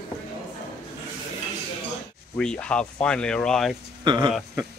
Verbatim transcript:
We have finally arrived. Uh,